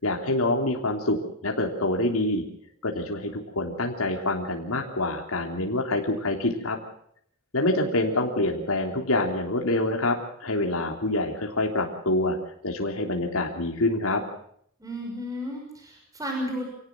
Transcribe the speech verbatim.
อยากให้น้องมีความสุขและเติบโตได้ดีก็จะช่วยให้ทุกคนตั้งใจฟังกันมากกว่าการเน้นว่าใครถูกใครผิดครับและไม่จำเป็นต้องเปลี่ยนแปลงทุกอย่างอย่างรวดเร็วนะครับให้เวลาผู้ใหญ่ค่อยๆปรับตัวจะช่วยให้บรรยากาศดีขึ้นครับ อือฮึฟังดู